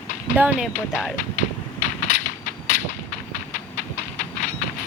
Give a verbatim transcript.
Down అయిపోతాడు.